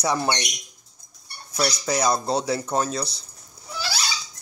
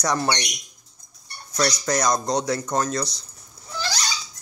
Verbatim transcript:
Tap my first pair of golden conchos.